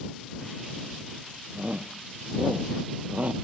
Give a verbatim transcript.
(no speech)